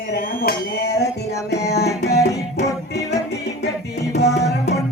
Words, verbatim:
நேரத்திலமே